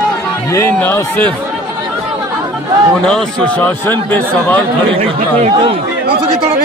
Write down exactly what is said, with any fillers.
ये न सिर्फ पुनः सुशासन पे सवाल खड़े करता है